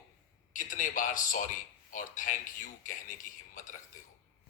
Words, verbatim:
कितने बार सॉरी और thank you कहने की हिम्मत रखते हो?